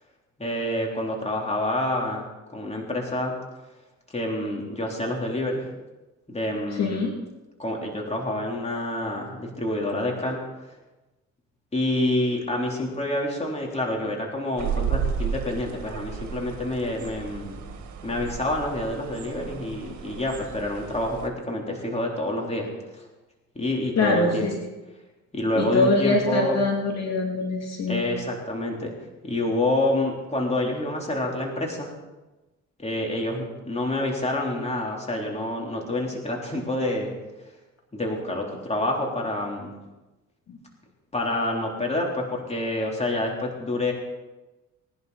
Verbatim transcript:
eh, cuando trabajaba con una empresa que mm, yo hacía los deliveries. De, mm, Sí, con- eh, yo trabajaba en una distribuidora de cal. Y a mí sin previo aviso me, claro, yo era como un contratista independiente, pues a mí simplemente me, me, mm, me avisaban los días de los deliveries y, y ya, pues, pero era un trabajo prácticamente fijo de todos los días y, y todo el claro, sí, tiempo. sí. Y Y luego de un todo el día estar tiempo, dándole y dándole, sí. eh, exactamente, y hubo, mm, cuando ellos iban a cerrar la empresa, eh, ellos no me avisaron ni nada, o sea, yo no, no tuve ni siquiera tiempo de, de buscar otro trabajo para, mm, para no perder, pues porque, o sea, ya después duré